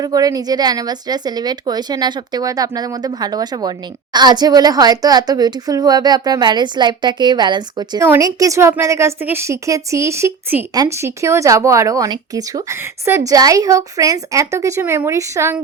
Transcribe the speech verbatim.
করে নিজের অ্যানিভার্সারিটা সেলিব্রেট করেছেন আর সবথেকে বড় আপনাদের মধ্যে ভালোবাসা বন্ডিং আছে বলে হয়তো এত বিউটিফুল ভাবে আপনার ম্যারেজ লাইফটাকে ব্যালেন্স করছেন। অনেক কিছু আপনাদের কাছ থেকে শিখেছি, শিখছি অ্যান্ড শিখেও যাবো আরো অনেক কিছু। সো যাই হোক ফ্রেন্ডস, এত কিছু মেমোরির সঙ্গে